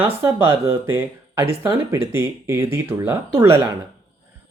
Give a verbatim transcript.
വ്യാസഭാരതത്തെ അടിസ്ഥാനപ്പെടുത്തി എഴുതിയിട്ടുള്ള തുള്ളലാണ്.